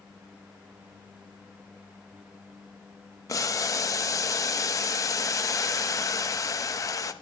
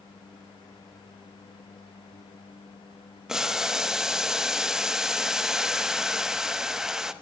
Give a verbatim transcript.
(no speech)